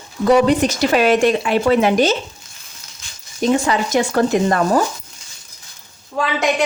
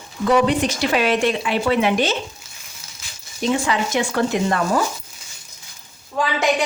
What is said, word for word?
Gobi sixty five అయితే అయిపోయిందండి. ఇంకా సర్వ్ చేసుకొని తిందాము. వంట అయితే